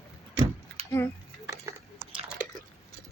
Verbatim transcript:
Mm.